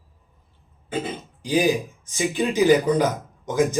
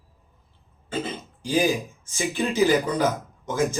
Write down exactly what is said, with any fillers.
ఏ security లేకుండా ఒక